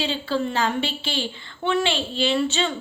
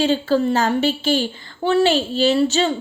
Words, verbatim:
இருக்கும் நம்பிக்கை உன்னை என்றும்